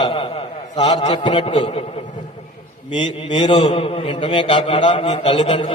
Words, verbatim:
sir చెప్పినట్టు మీ మీరు వింటమే కాకుండా మీ తల్లిదండ్రులు